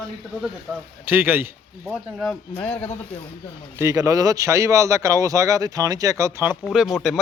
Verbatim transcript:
Litre ਦੁੱਧ ਦਿੱਤਾ। ਠੀਕ ਹੈ ਜੀ, ਬਹੁਤ ਚੰਗਾ ਮੈਂ ਯਾਰ ਕਦੋਂ ਦੁੱਧ ਪੀਵਾਂ। ਠੀਕ ਹੈ, ਲਓ ਦੋਸਤੋ ਸ਼ਾਹੀਵਾਲ ਦਾ ਕਰਾਉਸ ਹੈਗਾ ਤੇ ਥਾਣੀ ਚੈੱਕ ਕਰੋ, ਥਣ ਪੂਰੇ ਮੋਟੇ।